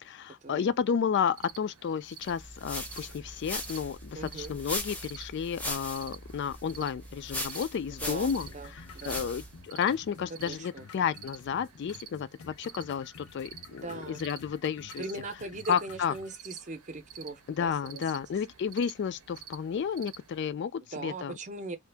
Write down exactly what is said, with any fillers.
Э, Это я подумала о том, что сейчас, э, пусть не все, но достаточно Мгм. многие перешли, э, на онлайн-режим работы из Да, дома. да, да. Э, раньше, мне Это кажется, даже лет точно. пять назад, десять назад это вообще казалось что-то, э, из Да. ряда выдающегося. Времена ковида, Как конечно, так? внесли свои корректировки, да, Да, да. Но согласитесь? ведь и выяснилось, что вполне некоторые могут себе Да, это почему нет?